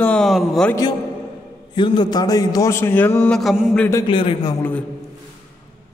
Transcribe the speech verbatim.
நாள் வரைக்கும் இருந்த தடை தோஷம் எல்லாம் கம்ப்ளீட்டாக கிளியர் ஆகிடுங்க உங்களுக்கு.